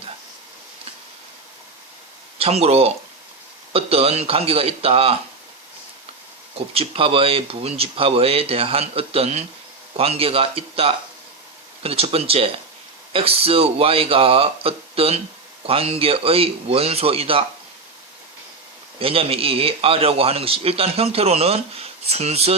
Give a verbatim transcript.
참고로 어떤 관계가 있다, 곱집합의 부분집합에 대한 어떤 관계가 있다. 근데 첫 번째, x, y가 어떤 관계의 원소이다. 왜냐하면 이 R이라고 하는 것이 일단 형태로는 순서